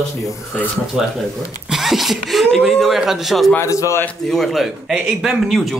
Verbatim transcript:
Dat is nu ook een feest, maar het is wel echt leuk hoor. Ik ben niet heel erg enthousiast, maar het is wel echt heel erg leuk. Hey, ik ben benieuwd jongen.